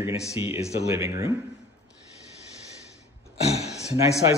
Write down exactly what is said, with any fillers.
You're gonna see is the living room. It's a nice size